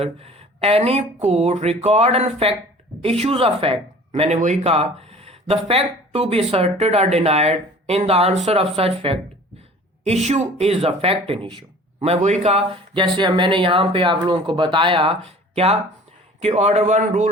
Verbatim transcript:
any court record and fact issues a fact, मैंने वही कहा, the fact to be asserted or denied in the answer of such fact, issue is the fact in issue. मैं वही कहा जैसे मैंने यहाँ पे आप लोगों को बताया क्या कि ऑर्डर वन रूल